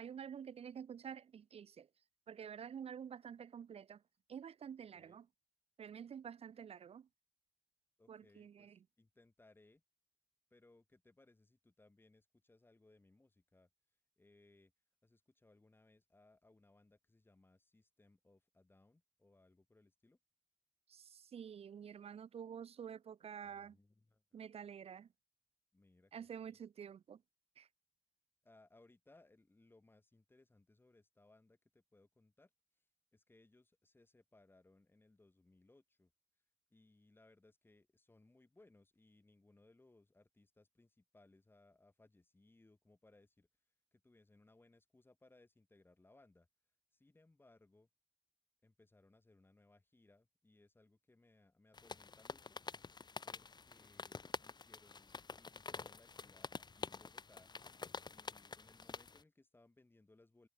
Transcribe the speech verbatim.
hay un álbum que tienes que escuchar, es ese, porque de verdad es un álbum bastante completo. Es bastante largo, realmente es bastante largo, Ok, pues porque intentaré, pero ¿qué te parece si tú también escuchas algo de mi música? Eh, ¿has escuchado alguna vez a, a una banda que se llama System of a Down o algo por el estilo? sí, mi hermano tuvo su época Ah, metalera mira qué hace cool. mucho tiempo. Ah, ahorita el- lo más interesante sobre esta banda que te puedo contar es que ellos se separaron en el dos mil ocho y la verdad es que son muy buenos y ninguno de los artistas principales ha, ha fallecido como para decir que tuviesen una buena excusa para desintegrar la banda. Sin embargo, empezaron a hacer una nueva gira y es algo que me, a- me atormenta mucho porque hicieron, iniciaron la gira aquí en Bogotá y en el momento en el que estaban vendiendo las boletas,